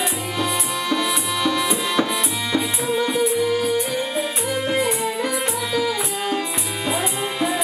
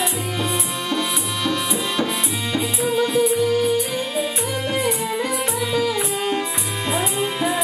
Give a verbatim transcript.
(no speech)